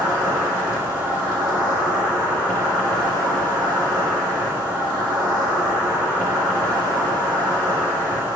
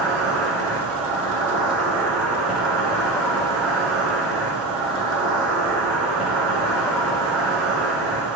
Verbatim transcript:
(no speech)